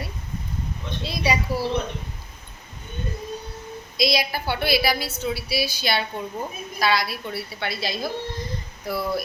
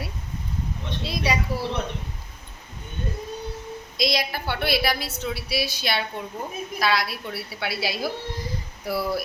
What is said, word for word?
এই দেখো এই একটা ফটো, এটা আমি স্টোরিতে শেয়ার করব, তার আগেই করে দিতে পারি, যাই হোক। তো